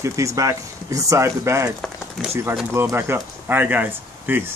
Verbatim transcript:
get these back inside the bag and see if I can blow them back up. Alright guys, peace.